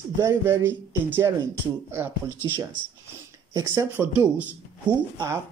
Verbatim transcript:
very, very endearing to our politicians, except for those who are